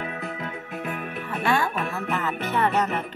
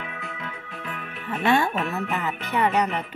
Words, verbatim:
好了，我们把漂亮的